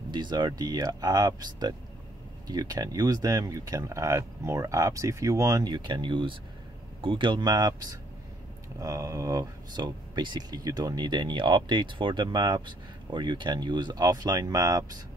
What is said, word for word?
these are the uh, apps that you can use them. You can add more apps if you want. You can use Google Maps. Uh, so basically you don't need any updates for the maps, or you can use offline maps